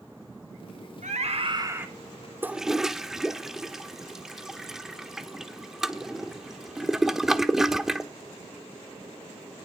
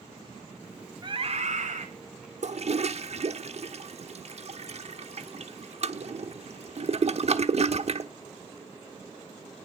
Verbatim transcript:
(no speech)